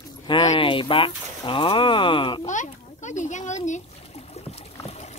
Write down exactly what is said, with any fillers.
hai ba đó. Có gì văng lên vậy?